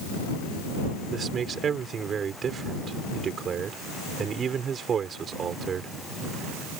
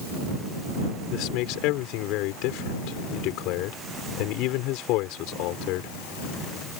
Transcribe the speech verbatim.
"This makes everything very different," he declared, and even his voice was altered.